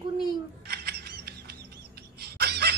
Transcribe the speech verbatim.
kuning.